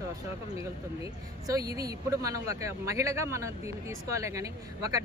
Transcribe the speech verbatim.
శోకం మిగులుతుంది. సో ఇది ఇప్పుడు మనం ఒక మహిళగా మనం దీన్ని తీసుకోవాలి కానీ ఒక